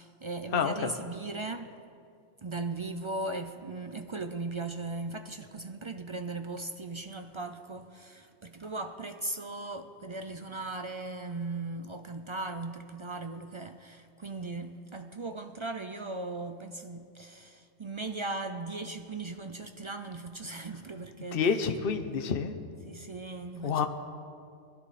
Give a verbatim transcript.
e, e ah, vederla okay. esibire dal vivo è, è quello che mi piace. Infatti cerco sempre di prendere posti vicino al palco perché proprio apprezzo vederli suonare mh, o cantare o interpretare, quello che è. Quindi al tuo contrario io penso in media dieci quindici concerti l'anno li faccio sempre perché... dieci quindici? Sì, sì. Wow!